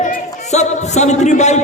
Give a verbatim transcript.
सब सावित्रीबाई